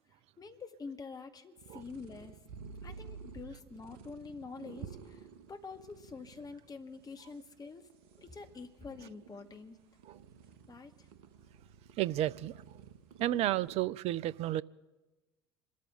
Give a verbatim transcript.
Make this interaction seamless. I think it builds not only knowledge but also social and communication skills, which are equally important, right? Exactly. I mean, I also feel technology